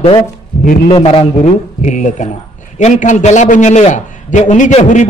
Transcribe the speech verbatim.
do hirle marang buru hirle kana. Enkan delabo nyelea je uni je huri